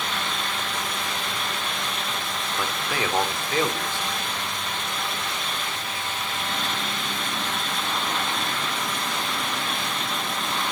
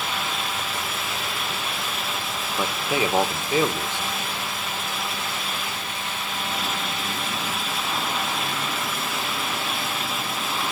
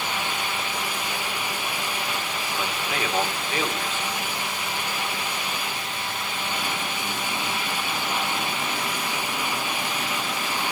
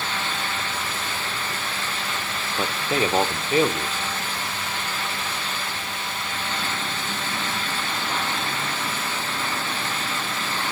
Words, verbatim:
But think of all the failures.